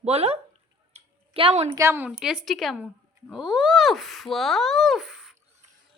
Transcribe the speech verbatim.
বলো কেমন কেমন টেস্টি কেমন? উফ উফ